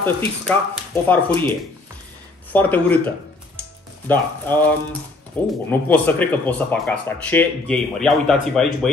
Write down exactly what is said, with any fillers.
fix ca o farfurie. Foarte urâtă. Da. Um, uh, nu pot să cred că pot să fac asta. Ce gamer. Ia uitați-vă aici, băieți.